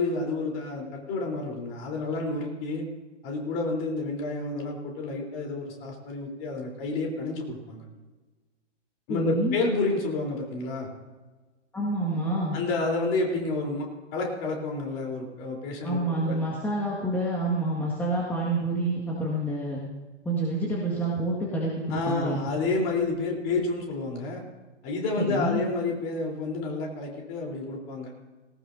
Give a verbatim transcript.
அது ஒரு த தட்டுவடை மாரி இருக்குங்க. அத நல்லா நொறுக்கி, அது கூட வந்து இந்த வெங்காயம் இதெல்லாம் போட்டு லைட்டா ஏதோ ஒரு சாஸ் மாரி ஊத்தி, அத கையிலேயே பெனஞ்சு குடுப்பாங்க. நம்ம இந்த சரி. பேல் பூரின்னு சொல்லுவாங்க பார்த்தீங்களா? ஆமாமா. அந்த அத வந்து எப்படிங்க ஒரு ம கலக்கு கலக்குவாங்கல்ல ஒரு அ பேஷன்ல ஆமா. அந்த போட்டு. மசாலா கூட ஆமா. மசாலா, பானிபூரி அப்புறம் இந்த கொஞ்சம் வெஜிடபிள்ஸ்லாம் போட்டு கலக்கி ஆ குடுப்பாங்களே! அதே மாரி இது பேர் பேஜுன்னு சொல்லுவாங்க. இத வந்து சரி. அதே மாரி பே வந்து நல்லா கலக்கிட்டு அப்படி குடுப்பாங்க.